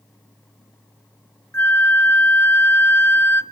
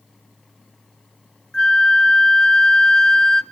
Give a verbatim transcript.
(no speech)